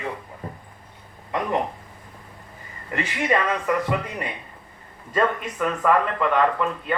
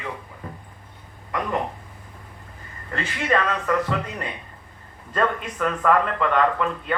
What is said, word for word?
बंधुओं, ऋषि दयानंद सरस्वती ने जब इस संसार में पदार्पण किया